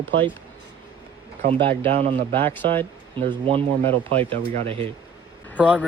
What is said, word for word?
pipe, come back down on the back side, and there's one more metal pipe that we got to hit. Progress.